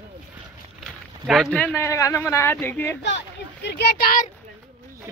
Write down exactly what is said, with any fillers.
ने नया गाना बनाया, देखिए क्रिकेटर।